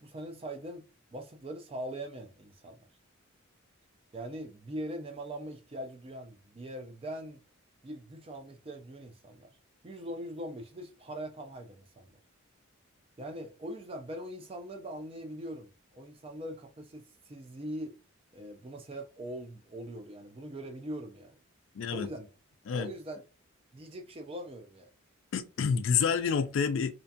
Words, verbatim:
bu senin saydığın vasıfları sağlayamayan insanlar. Yani bir yere nemalanma ihtiyacı duyan, bir yerden bir güç alma ihtiyacı duyan insanlar. yüzde on, yüzde on beşi de işte paraya tam hayran insanlar. Yani o yüzden ben o insanları da anlayabiliyorum. O insanların kapasitesizliği e, buna sebep ol, oluyor yani. Bunu görebiliyorum yani. Evet. O yüzden, evet. O yüzden diyecek bir şey bulamıyorum yani. Güzel bir noktaya bir